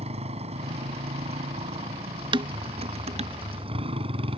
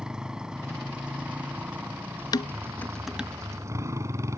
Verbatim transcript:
(no speech)